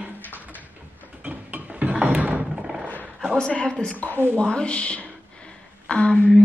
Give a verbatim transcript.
I also have this co-wash. Um,